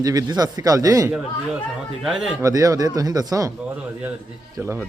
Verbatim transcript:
ਜੀ ਵੀਰ ਜੀ ਸਤਿ ਸ਼੍ਰੀ ਅਕਾਲ ਜੀ। ਵਧੀਆ ਵਧੀਆ, ਸੁਣਾਓ ਠੀਕ ਠਾਕ ਜੀ? ਵਧੀਆ ਵਧੀਆ, ਤੁਸੀਂ ਦੱਸੋ? ਬਹੁਤ ਵਧੀਆ ਵੀਰ ਜੀ। ਚਲੋ